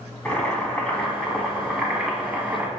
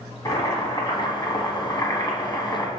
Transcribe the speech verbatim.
(no speech)